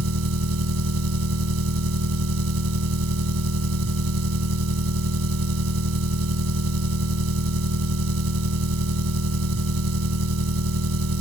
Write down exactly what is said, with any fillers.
(no speech)